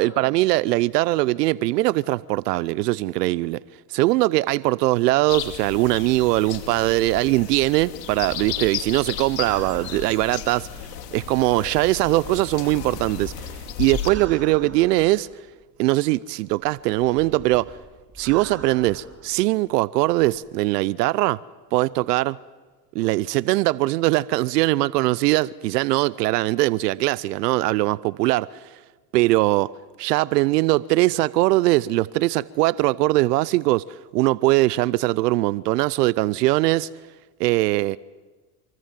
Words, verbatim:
Para mí la, la guitarra lo que tiene, primero que es transportable, que eso es increíble. Segundo que hay por todos lados, o sea, algún amigo, algún padre, alguien tiene, para, ¿viste? Y si no se compra, hay baratas. Es como, ya esas dos cosas son muy importantes. Y después lo que creo que tiene es, no sé si, si tocaste en algún momento, pero si vos aprendés cinco acordes en la guitarra, podés tocar el setenta por ciento de las canciones más conocidas, quizás no claramente de música clásica, ¿no? Hablo más popular, pero ya aprendiendo tres acordes, los tres a cuatro acordes básicos, uno puede ya empezar a tocar un montonazo de canciones. Eh,